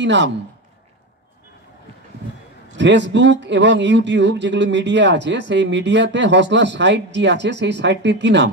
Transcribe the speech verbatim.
নাম ফেসবুক এবং ইউটিউব যেগুলো মিডিয়া আছে সেই মিডিয়াতে হসলা সাইট যে আছে সেই সাইটটির কি নাম?